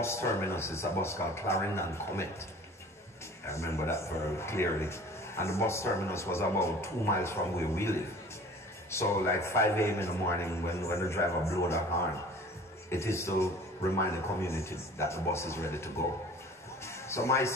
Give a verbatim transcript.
Bus terminus is a bus called Clarendon Comet. I remember that very clearly. And the bus terminus was about two miles from where we live. So like five A M in the morning when, when the driver blew the horn, it is to remind the community that the bus is ready to go. So my